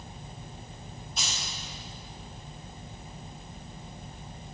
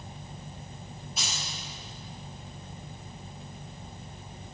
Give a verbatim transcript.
(no speech)